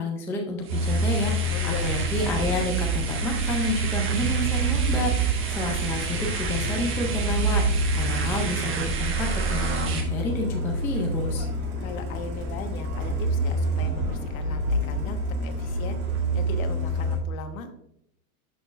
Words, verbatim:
paling sulit untuk dijaga ya, apalagi area dekat tempat makan dan juga minuman sering lembat. Sela-sela sidik juga sering tuh terlewat, padahal bisa jadi tempat perkembangan bakteri dan juga virus. Kalau ayamnya banyak, ada tips nggak supaya membersihkan lantai kandang tetap efisien dan tidak memakan waktu lama?